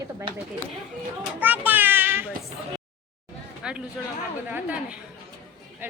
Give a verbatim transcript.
તો bye bye કહી દે બસ આટલું ચડવામાં બધા હતા ને